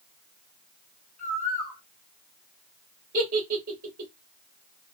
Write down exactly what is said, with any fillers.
(no speech)